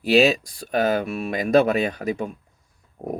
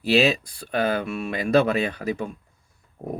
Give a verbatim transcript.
A എന്താ പറയുക, അതിപ്പം